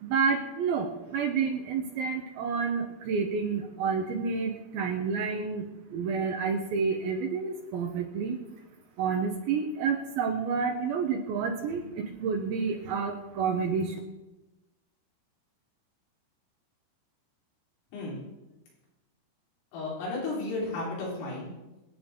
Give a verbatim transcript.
But no, my brain instant on creating alternate timeline where I say everything is perfectly. Honestly, if someone you know records me, it would be a comedy show. Hmm. Uh, another weird habit of mine